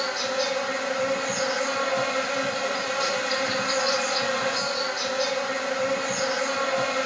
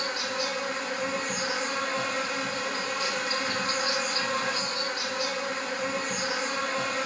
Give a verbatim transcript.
(no speech)